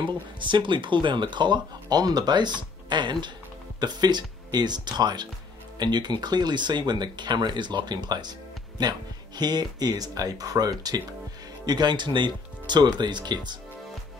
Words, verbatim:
simply pull down the collar on the base and the fit is tight, and you can clearly see when the camera is locked in place. Now, here is a pro tip. You're going to need two of these kits.